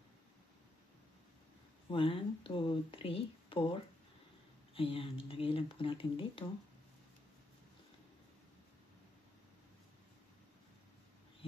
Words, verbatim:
one, two, three, four. Ayan, lagay lang po natin dito.